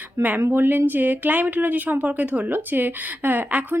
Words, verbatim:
ma'am বললেন যে climatology সম্পর্কে ধরল যে আ এখন